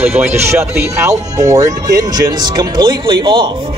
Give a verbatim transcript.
going to shut the outboard engines completely off.